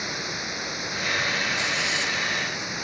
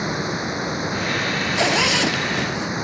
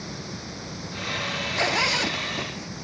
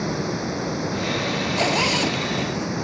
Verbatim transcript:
(no speech)